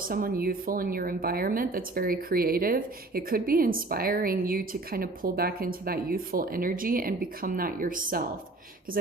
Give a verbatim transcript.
someone youthful in your environment that's very creative, it could be inspiring you to kind of pull back into that youthful energy and become that yourself. Because